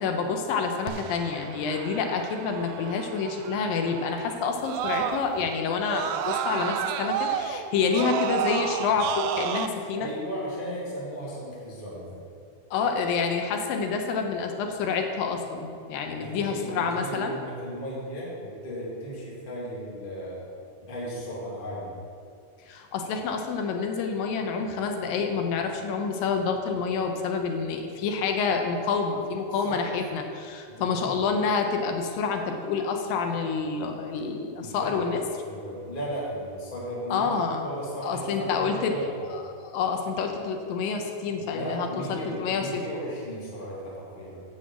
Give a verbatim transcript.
بابُص على سمكة تانية، هي دي لأ أكيد ما بناكلهاش وهي شكلها غريب، أنا حاسة أصلًا سرعتها آه. يعني لو أنا بصّ على نفس السمكة هي ليها كده زي شراع فوق كأنها سفينة. أيوه، عشان هيك سموها سمكة الزُّهرة. آه، يعني حاسة إن ده سبب من أسباب سرعتها أصلًا، يعني يعني مدّيها هي السرعة بتنزل مثلًا. تحت المَيّة وبت بتمشي في هاي ال بهاي السرعة العالية. أصل إحنا أصلًا لمّا بننزل المَيّة نعوم خمس دقايق ما بنعرفش نعوم بسبب ضغط المَيّة وبسبب إن في حاجة مقاومة، في مقاومة ناحيتنا، فما شاء الله إنها تبقى بالسرعة أنت بتقول أسرع من ال الصقر والنسر؟ ال لا، لأ، الصقر والنسر آه، بيكونوا أسرع أصل أنت أكتر قُلت ت شوي. آه، أصل أنت قُلت تلتمية وستين فإنها توصل تلتمية وست ميّة وستين وعشرين سرعتها تقريبًا.